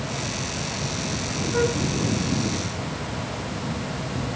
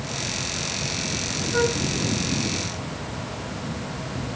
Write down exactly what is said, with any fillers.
(no speech)